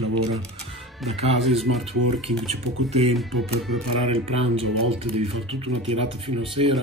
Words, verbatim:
Lavora da casa in smart working, c'è poco tempo per preparare il pranzo, a volte devi fare tutta una tirata fino a sera.